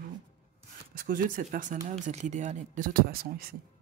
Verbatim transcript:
Parce qu'aux yeux de cette personne-là, vous êtes l'idéal de toute façon ici.